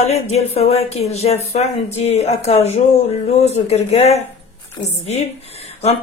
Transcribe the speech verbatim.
خليط ديال الفواكه الجافه، عندي اكاجو، اللوز، الكركاع، الزبيب.